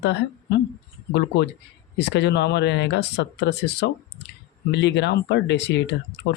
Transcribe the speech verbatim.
होता है ग्लूकोज, इसका जो नॉर्मल रहेगा सत्तर से सौ मिलीग्राम पर डेसीलीटर। और